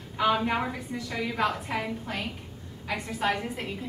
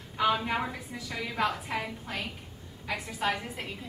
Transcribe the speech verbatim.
Um, now we're fixing to show you about ten plank exercises that you can